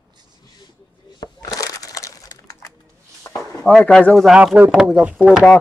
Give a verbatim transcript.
Alright guys, that was a halfway point. We got four boxes.